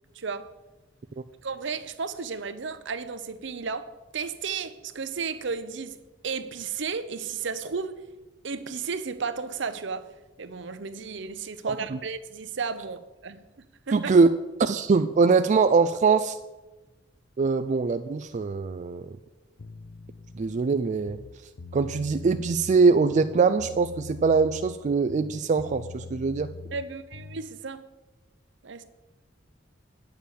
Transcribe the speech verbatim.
tu vois. Donc en vrai, je pense que j'aimerais bien aller dans ces pays-là, tester ce que c'est quand ils disent épicé, et si ça se trouve, épicé, c'est pas tant que ça, tu vois. Mais bon, je me dis, si les trois quarts de la planète ils disent ça, bon. Surtout que, honnêtement, en France, euh, bon, la bouffe, euh, je suis désolé, mais quand tu dis épicé au Vietnam, je pense que c'est pas la même chose que épicé en France. Tu vois ce que je veux dire? Ouais, mais oui, oui, oui, c'est ça. Ouais,